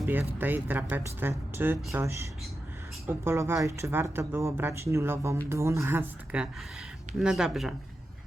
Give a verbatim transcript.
sobie w tej drapeczce, czy coś upolowałeś, czy warto było brać niulową dwunastkę. No dobrze,